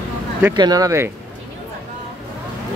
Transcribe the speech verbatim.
你见啊那边？